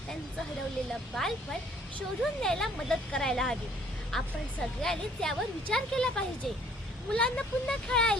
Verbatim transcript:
त्यांचं हरवलेलं बालपण शोधून द्यायला मदत करायला हवी. आपण सगळ्यांनीच यावर विचार केला पाहिजे. मुलांना पुन्हा खेळायला